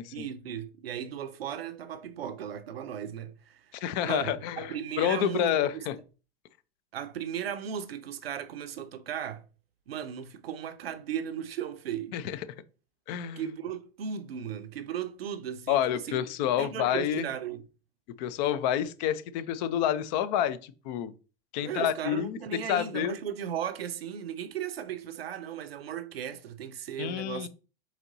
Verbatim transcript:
Sim. Isso, isso. E aí do fora tava a pipoca lá, tava nós, né? Mano, a primeira Pronto música, pra. que os- a primeira música que os caras começou a tocar, mano, não ficou uma cadeira no chão, feio. Quebrou tudo, mano. Quebrou tudo, assim. Tipo Olha, o assim, não tem pessoal de onde eles vai. tiraram. O pessoal vai e esquece que tem pessoa do lado e só vai. Tipo, quem Não, tá os caras não ali, tá você tem que nem aí, ainda mais saber. show de rock, assim. Ninguém queria saber que, tipo assim, ah, não, mas é uma orquestra, tem que ser um negócio. Hum.